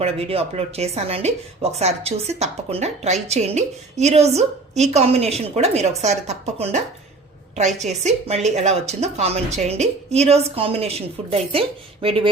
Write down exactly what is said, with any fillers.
కూడా video upload చేశానండి. ఒకసారి చూసి తప్పకుండా ట్రై చేయండి. ఈరోజు ఈ కాంబినేషన్ కూడా మీరు ఒకసారి తప్పకుండా ట్రై చేసి మళ్ళీ ఎలా వచ్చిందో కామెంట్ చేయండి. ఈరోజు కాంబినేషన్ ఫుడ్ అయితే వేడి